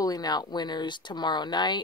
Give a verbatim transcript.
pulling out winners tomorrow night.